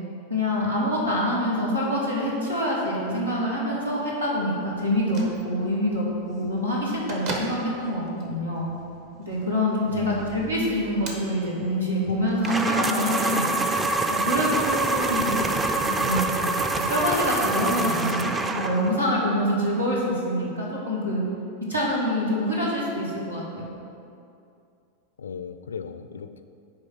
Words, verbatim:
그냥 아무것도 안 하면서 '설거지를 해 치워야지.' 이런 생각을 하면서 했다 보니까 재미도 없고 의미도 없고 '너무 하기 싫다.' 이런 생각을 했던 거거든요. 네, 그런 좀 제가 즐길 수 있는 것들을 이제 동시에 보면서 어 영상을 보면서 즐거울 수 있으니까 쪼끔 그 귀찮음이 좀 흐려질 수도 있을 것 같아요. 어 그래요. 이렇게